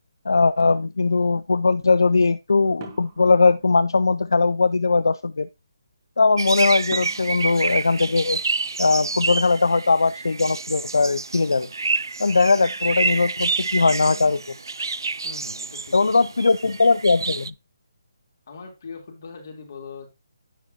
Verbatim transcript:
আহ, কিন্তু ফুটবলটা যদি একটু ফুটবলাররা একটু মানসম্মত খেলা উপহার দিতে পারে দর্শকদের, তো আমার মনে হয় যে হচ্ছে বন্ধু এখান থেকে আহ ফুটবল খেলাটা হয়তো আবার সেই জনপ্রিয়তায় ফিরে যাবে। কারণ দেখা যাক, পুরোটাই নির্ভর করছে কি হয় না হয় তার উপর। হুম হুম, এটা তো ঠিক বন্ধু, তোমার বলেছো। প্রিয় ফুটবলার কি আসলে? আমার প্রিয় ফুটবলার যদি বলো,